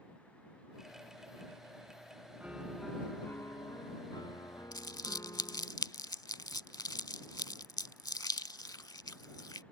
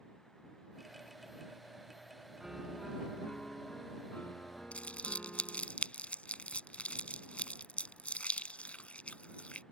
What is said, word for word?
(no speech)